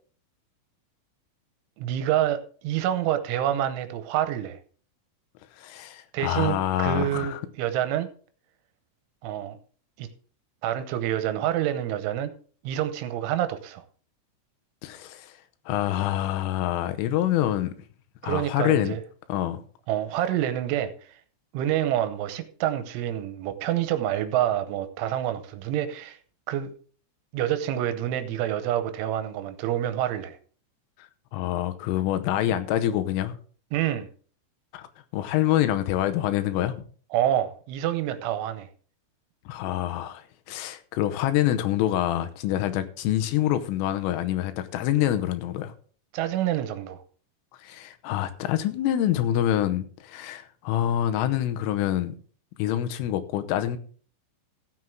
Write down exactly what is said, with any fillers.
네가 이성과 대화만 해도 화를 내. 대신 아, 그 여자는, 어, 이 다른 쪽의 여자는, 화를 내는 여자는 이성 친구가 하나도 없어. 아, 이러면, 아, 그러니까 화를 낸, 이제, 어, 어, 화를 내는 게 은행원, 뭐 식당 주인, 뭐 편의점 알바, 뭐 다 상관없어. 눈에, 그 여자친구의 눈에 네가 여자하고 대화하는 것만 들어오면 화를 내. 어, 그 뭐, 나이 안 따지고 그냥, 응, 뭐, 할머니랑 대화해도 화내는 거야? 어, 이성이면 다 화내. 아, 그럼 화내는 정도가 진짜 살짝 진심으로 분노하는 거야? 아니면 살짝 짜증내는 그런 정도야? 짜증내는 정도. 아, 짜증내는 정도면, 아, 나는 그러면 이성 친구 없고 짜증